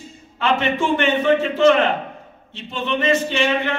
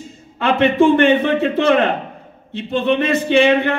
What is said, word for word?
Απαιτούμε εδώ και τώρα υποδομές και έργα